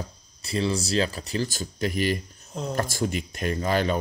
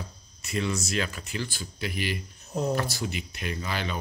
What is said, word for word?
thil zia ka thil chut te hi ka chu dik thei ngai lo